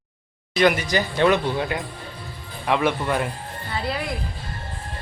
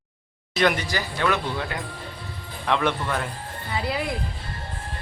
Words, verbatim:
வந்துச்சு. எவ்வளோ பூ காட்டு? அவ்வளோ பூ பாருங்க, நிறையவே இருக்கு.